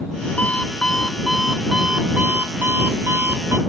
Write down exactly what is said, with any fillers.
(no speech)